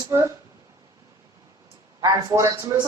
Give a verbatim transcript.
square and four x plus